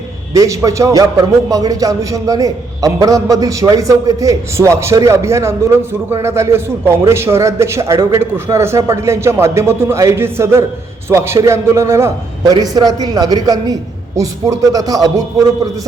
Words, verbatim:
देश बचाओ या प्रमुख मागणीच्या अनुषंगाने अंबरनाथ मधील शिवाई चौक येथे स्वाक्षरी अभियान आंदोलन सुरू करण्यात आले असून काँग्रेस शहराध्यक्ष ॲडव्होकेट कृष्णा रसाळ पाटील यांच्या माध्यमातून आयोजित सदर स्वाक्षरी आंदोलनाला परिसरातील नागरिकांनी उत्स्फूर्त तथा अभूतपूर्व प्रतिसाद